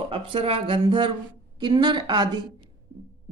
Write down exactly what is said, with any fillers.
अप्सरा, गंधर्व, किन्नर आदि